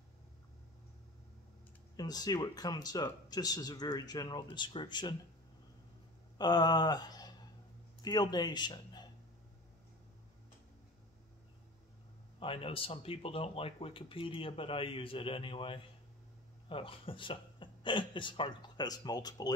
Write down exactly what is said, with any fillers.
and see what comes up. Just as a very general description. Uh, fieldation. I know some people don't like Wikipedia, but I use it anyway. Oh, so it's hard class multiple